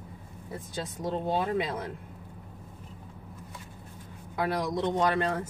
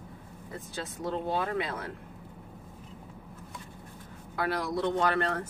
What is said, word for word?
It's just a little watermelon. Or no, a little watermelon